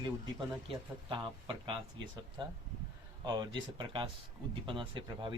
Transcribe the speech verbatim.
उद्दीपना किया था, तहाँ प्रकाश ये सब था, और जिस प्रकाश उद्दीपना से प्रभावित